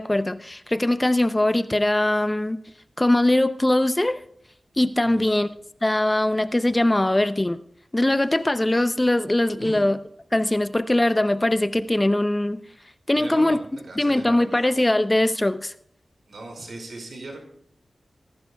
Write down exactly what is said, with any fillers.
acuerdo. Creo que mi canción favorita era mm, como A Little Closer y también estaba una que se llamaba Verdín. De Luego te paso los, los, los, los canciones porque la verdad me parece que tienen un, tienen Tienen un como un montón de canciones sentimiento muy buenas. parecido al de The Strokes. No, sí, sí, sí, yo